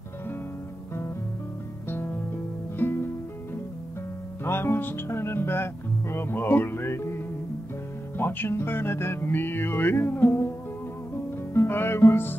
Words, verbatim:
I was turning back from Our Lady, watching Bernadette kneel in awe. I was